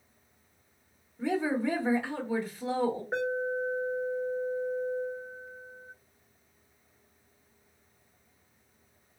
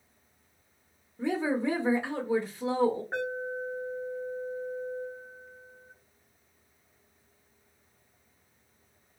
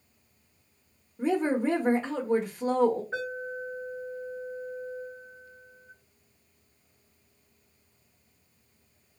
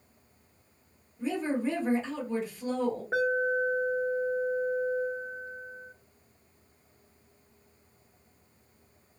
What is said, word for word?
River, river, outward flow.